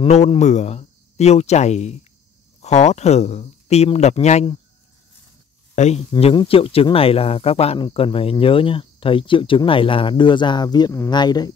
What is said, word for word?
nôn mửa, tiêu chảy, khó thở, tim đập nhanh. Đấy, những triệu chứng này là các bạn cần phải nhớ nhé. Thấy triệu chứng này là đưa ra viện ngay đấy.